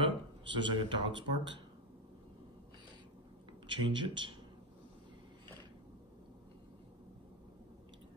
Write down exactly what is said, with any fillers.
So there's like a dog's bark. Change it.